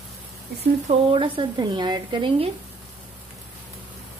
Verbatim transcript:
इसमें थोड़ा सा धनिया ऐड करेंगे